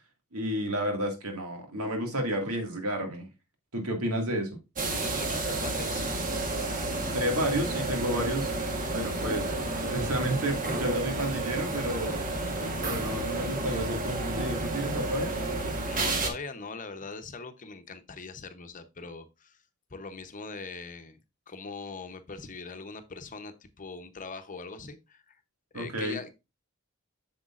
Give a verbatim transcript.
y la verdad es que no, no me gustaría arriesgarme. ¿Tú qué opinas de eso? Eh, varios, sí tengo varios, pero pues, sinceramente, pues, yo no soy fan dinero, pero, pero no, no me gustaría hacer como un dinero. ¿Tú tienes tatuajes? Todavía no, la verdad es algo que me encantaría hacerme, o sea, pero por lo mismo de cómo me percibirá alguna persona, tipo un trabajo o algo así, eh, Ok, que ya,